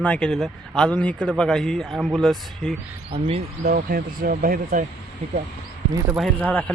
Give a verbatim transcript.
नाही केलेलं. अजून इकडे बघा ही ॲम्ब्युलन्स ही, आणि मी दवाखान्यात बाहेरच आहे. ठीक आहे, मी इथं बाहेर झाडाखाली